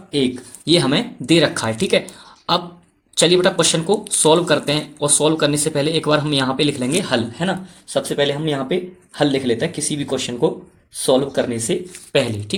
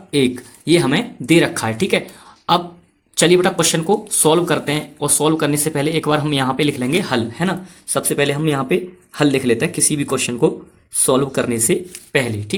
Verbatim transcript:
एक, ये हमें दे रखा है। ठीक है, अब चलिए बेटा क्वेश्चन को सॉल्व करते हैं, और सॉल्व करने से पहले एक बार हम यहाँ पे लिख लेंगे हल, है ना। सबसे पहले हम यहाँ पे हल लिख लेते हैं किसी भी क्वेश्चन को सॉल्व करने से पहले। ठीक